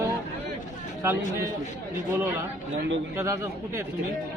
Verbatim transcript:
चालून मी बोलवला. तर दादा कुठे आहेत तुम्ही?